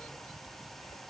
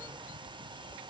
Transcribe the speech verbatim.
(no speech)